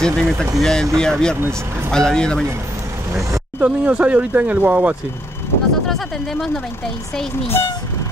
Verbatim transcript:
Sienten esta actividad el día viernes a las diez de la mañana. ¿Cuántos niños hay ahorita en el Guaguatzin? Nosotros atendemos noventa y seis niños.